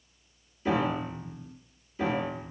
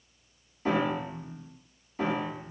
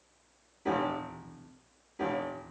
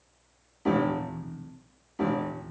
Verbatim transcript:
(no speech)